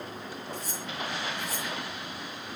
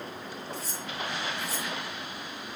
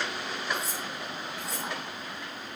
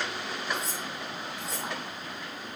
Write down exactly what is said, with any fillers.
(no speech)